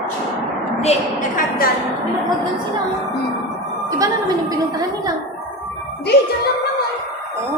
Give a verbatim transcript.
Hindi, naghagdan. May naghagdan sila. Hmm. Iba na naman yung pinuntahan nila. Hindi, dyan lang naman.